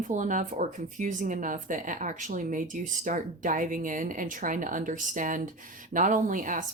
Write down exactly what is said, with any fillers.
enough or confusing enough that it actually made you start diving in and trying to understand not only aspects